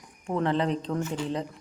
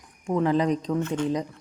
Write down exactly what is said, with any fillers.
பூ நல்லா வைக்கும்னு தெரியல.